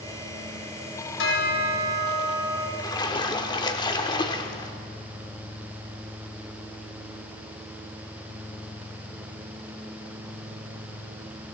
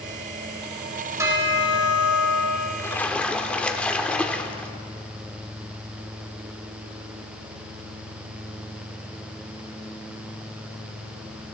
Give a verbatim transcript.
(no speech)